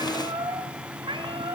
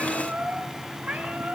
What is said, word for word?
(no speech)